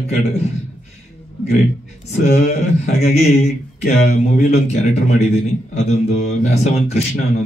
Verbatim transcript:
Great sir. ಹಾಗಾಗಿ ಮೂವಿಲಿ ಒಂದು character ಮಾಡಿದ್ದೀನಿ, ಅದೊಂದು ವ್ಯಾಸವನ್ ಕೃಷ್ಣ ಅನ್ನೋ